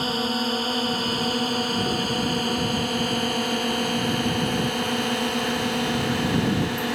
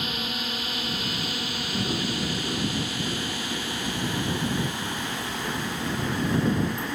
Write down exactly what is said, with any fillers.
(no speech)